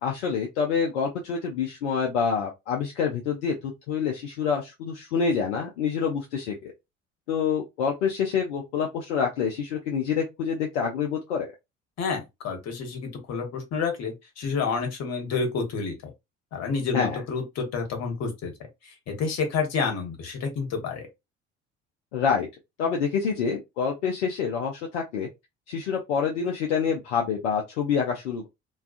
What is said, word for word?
আসলে তবে গল্প চরিত্রের বিস্ময় বা আবিষ্কার ভেতর দিয়ে তথ্য হইলে শিশুরা শুধু শুনেই যায় না, নিজেরাও বুঝতে শেখে। তো গল্পের শেষে গো খোলা প্রশ্ন রাখলে শিশুরা কি নিজেরাই খুঁজে দেখতে আগ্রহী বোধ করে? হ্যাঁ, গল্পের শেষে কিন্তু খোলা প্রশ্ন রাখলে শিশুরা অনেক সময় ধরে কৌতূহলী হয়। তারা নিজের হ্যাঁ, মতো করে উত্তরটা তখন খুঁজতে চায়। এতে শেখার যে আনন্দ সেটা কিন্তু বাড়ে। রাইট। তবে দেখেছি যে গল্পের শেষে রহস্য থাকলে শিশুরা পরের দিনও সেটা নিয়ে ভাবে বা ছবি আঁকা শুরু